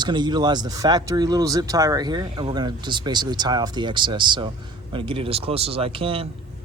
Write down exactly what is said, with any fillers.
Just gonna utilize the factory little zip tie right here, and we're gonna just basically tie off the excess. So I'm gonna get it as close as I can.